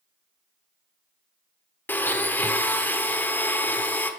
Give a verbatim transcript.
(no speech)